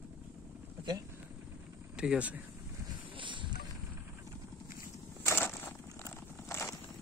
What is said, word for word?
ওকে ঠিক আছে।